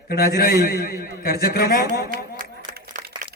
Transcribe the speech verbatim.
ତେଣୁ ଆଜିର ଏହି କାର୍ଯ୍ୟକ୍ରମ